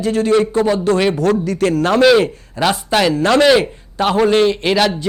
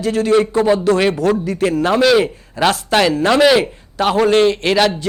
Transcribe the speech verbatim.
যে যদি ঐক্যবদ্ধ হয়ে ভোট দিতে নামে রাস্তায় নামে তাহলে এ রাজ্যে